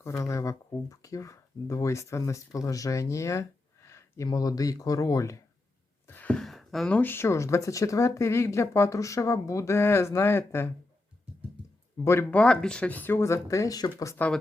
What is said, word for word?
Королева кубків, двойственність положення і молодий король. Ну що ж, двадцять четвертий рік для Патрушева буде, знаєте, боротьба більше всього за те, щоб поставити